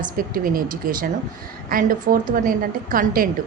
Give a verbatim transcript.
Perspective in education. And fourth one ఏంటంటే content